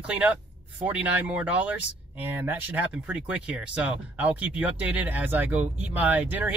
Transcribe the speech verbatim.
cleanup, forty-nine more dollars, and that should happen pretty quick here. So I'll keep you updated as I go eat my dinner here.